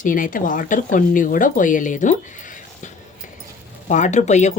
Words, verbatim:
నేనైతే వాటర్ కొన్ని కూడా పోయలేదు. వాటర్ పోయకుండా